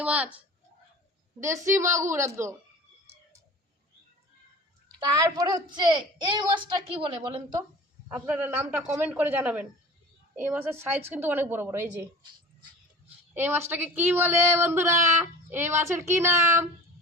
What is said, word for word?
মাছ দেশি মাগুর একদম। তারপরে হচ্ছে এই মাছটা কি বলে বলেন তো, আপনারা নামটা কমেন্ট করে জানাবেন। এই মাছের সাইজ কিন্তু অনেক বড় বড়। এই যে এই মাছটাকে কি বলে বন্ধুরা, এই মাছের কি নাম?